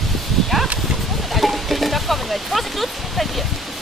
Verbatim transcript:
Ja? Da kommen wir. Vorsicht, hinter dir.